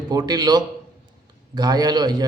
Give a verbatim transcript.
పోటీల్లో గాయాలు అయ్యాయి.